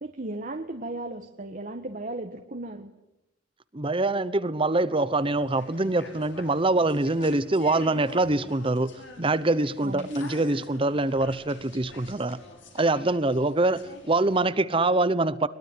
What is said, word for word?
మీకు ఎలాంటి భయాలొస్తాయి? ఎలాంటి భయాలు ఎదుర్కున్నారు? భయాలంటే ఇప్పుడు మళ్ళా ఇప్పుడు ఒక నేను ఒక అబద్ధం చెప్తున్నానంటే మళ్ళా వాళ్ళకి నిజం తెలిస్తే వాళ్ళు నన్ను ఎట్లా తీసుకుంటారు? బ్యాడ్‌గా తీసుకుంటారా? అవును. మంచిగా తీసుకుంటారా? లేదంటే వరస్ట్‌గా అట్లా తీసుకుంటారా? అది అర్థం కాదు. ఒకవేళ వాళ్ళు మనకి కావాలి మనకు ప